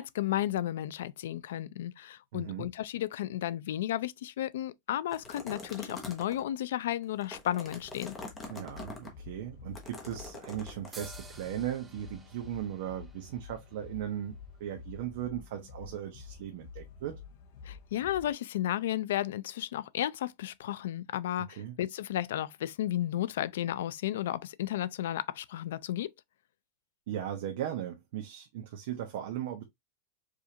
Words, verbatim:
als gemeinsame Menschheit sehen könnten. Und Mhm. Unterschiede könnten dann weniger wichtig wirken, aber es könnten natürlich auch neue Unsicherheiten oder Spannungen entstehen. Ja, okay. Und gibt es eigentlich schon feste Pläne, wie Regierungen oder WissenschaftlerInnen reagieren würden, falls außerirdisches Leben entdeckt wird? Ja, solche Szenarien werden inzwischen auch ernsthaft besprochen, aber Okay. willst du vielleicht auch noch wissen, wie Notfallpläne aussehen oder ob es internationale Absprachen dazu gibt? Ja, sehr gerne. Mich interessiert da vor allem, ob